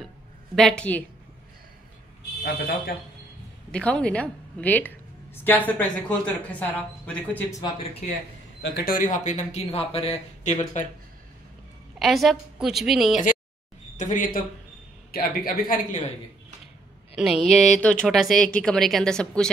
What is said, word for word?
बैठिए। आप बताओ क्या दिखाऊंगी ना, वेट। क्या सरप्राइज है? खोल तो रखा है सारा। वो देखो चिप्स वहाँ पे रखी है, कटोरी वहाँ पे, नमकीन वहाँ पर है टेबल पर। ऐसा कुछ भी नहीं है। तो फिर ये तो क्या अभी अभी खाने के लिए आएगी? नहीं, ये तो छोटा से एक ही कमरे के अंदर सब कुछ है।